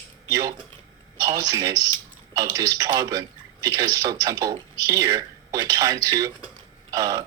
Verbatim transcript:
your partners of this problem, because for example here we're trying to uh,